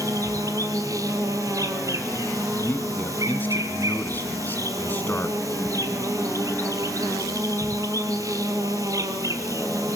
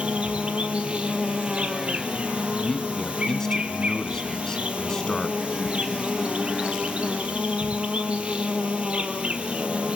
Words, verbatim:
Meet instantly notices and start